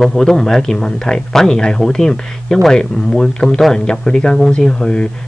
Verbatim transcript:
老鋪都唔係一件問題，反而係好添，因為唔會咁多人入去呢間公司去